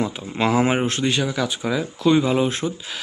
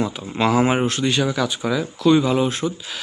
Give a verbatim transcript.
মতো মহামারীর ওষুধ হিসাবে কাজ করে, খুবই ভালো ওষুধ।